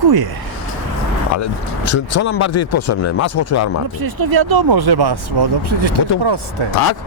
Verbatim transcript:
Kuje. Ale czy, co nam bardziej jest potrzebne? Masło czy armaty? No przecież to wiadomo, że masło, no przecież to jest proste. Tak?